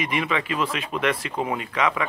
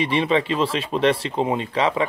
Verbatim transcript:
pedindo para que vocês pudessem se comunicar para